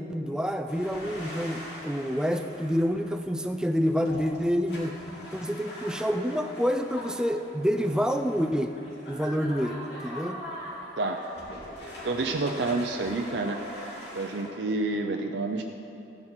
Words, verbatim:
do A vira um, então, o ESP vira a única função que é derivada dele mesmo. Então você tem que puxar alguma coisa para você derivar o E, o valor do E, entendeu? Tá. Então deixa eu botar isso aí, cara. A gente vai ter que dar uma mexida.